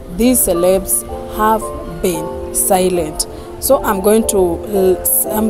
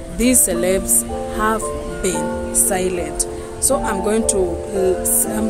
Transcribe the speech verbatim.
these celebs have been silent. So I'm going to, I'm